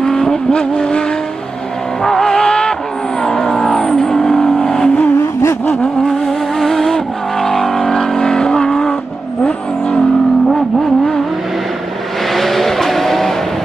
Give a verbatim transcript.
(no speech)